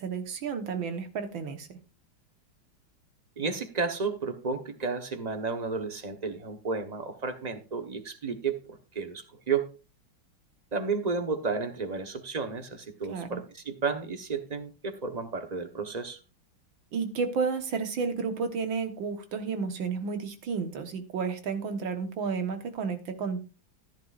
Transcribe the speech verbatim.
selección también les pertenece. En ese caso, propón que cada semana un adolescente elija un poema o fragmento y explique por qué lo escogió. También pueden votar entre varias opciones, así todos Claro. participan y sienten que forman parte del proceso. ¿Y qué puedo hacer si el grupo tiene gustos y emociones muy distintos y cuesta encontrar un poema que conecte con todos?